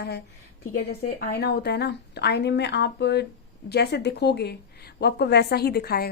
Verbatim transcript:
है, ठीक है। जैसे आईना होता है ना, तो आईने में आप जैसे दिखोगे वो आपको वैसा ही दिखाएगा।